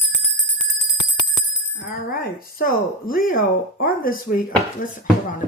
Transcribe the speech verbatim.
All right, so Leo, on this week, uh, let's hold on.